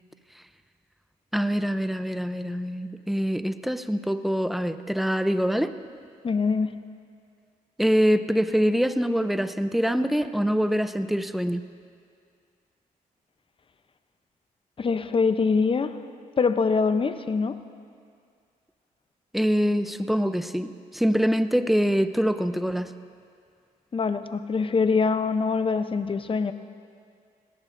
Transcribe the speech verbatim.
A ver, a ver, a ver, a ver, a ver. Eh, esta es un poco... A ver, te la digo, ¿vale? Venga, dime. Eh, ¿preferirías no volver a sentir hambre o no volver a sentir sueño? Preferiría... Pero podría dormir, sí, ¿no? Eh, supongo que sí. Simplemente que tú lo controlas. Vale, pues preferiría no volver a sentir sueño.